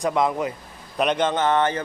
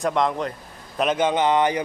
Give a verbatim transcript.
sa bangko eh. Talagang uh, yung